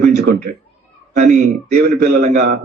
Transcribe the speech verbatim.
పెంచుకుంటాడు. కానీ దేవుని పిల్లలంగా